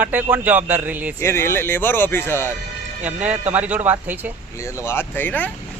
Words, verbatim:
માટે કોણ જવાબદાર લે છે? Labour officer. એમને તમારી જોડે વાત થઈ છે? વાત થઈ ને.